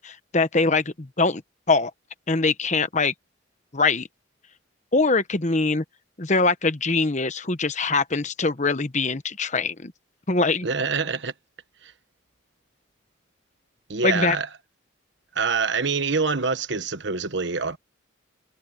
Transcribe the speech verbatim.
that they like don't talk and they can't like write. Or it could mean they're like a genius who just happens to really be into trains. Like like that. Yeah. Uh, I mean, Elon Musk is supposedly